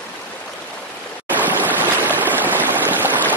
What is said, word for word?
(no speech)